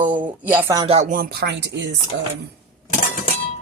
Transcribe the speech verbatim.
So yeah, I found out one pint is um